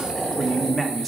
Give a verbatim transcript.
when you met, you